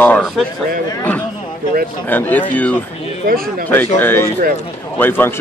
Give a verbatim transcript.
arm. And if you take a wave function